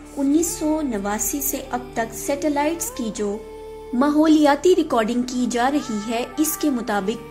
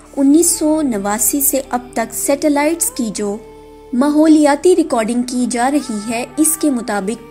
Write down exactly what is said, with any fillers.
उन्नीस सौ नवासी से अब तक सैटेलाइट्स की जो माहौलियाती रिकॉर्डिंग की जा रही है, इसके मुताबिक